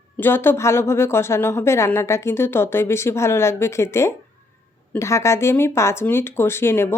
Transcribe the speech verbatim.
যত ভালোভাবে কষানো হবে রান্নাটা কিন্তু ততই বেশি ভালো লাগবে খেতে। ঢাকা দিয়ে আমি পাঁচ মিনিট কষিয়ে নেব।